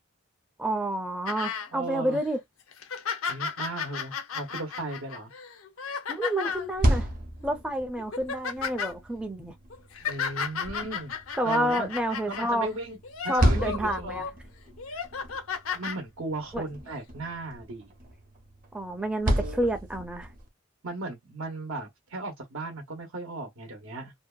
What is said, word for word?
อ๋อ อา เออ เอาแมวไปด้วยดิ อุ๊ย น่า เออ เอาขึ้นรถไฟไปเหรอ? อืม มันขึ้นได้นะ รถไฟแมวขึ้นได้ง่ายกว่าเครื่องบินไง อืม แต่ว่าแล้ว แมวเธอแล้วมชันอบ จะไม่วิ่ง มชันจะไม่วชอบเดิิ่งนทางไหมอะ? มันเหมือนกลัวคเหมือน นแปลกหน้าอะดิ อ๋อ ไม่งั้นมันจะเครียดเอานะ มันเหมือน มันแบบแค่ออกจากบ้านมันก็ไม่ค่อยออกไงเดี๋ยวเนี้ย